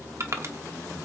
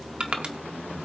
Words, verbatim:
(no speech)